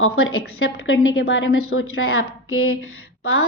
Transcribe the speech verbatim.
offer accept करने के बारे में सोच रहा है आपके पास